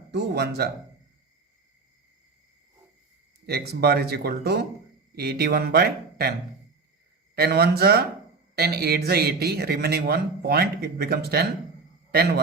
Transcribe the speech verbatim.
to one जा x bar is equal to eighty one by ten ten one जा ten eight जा eighty remaining one point it becomes ten ten one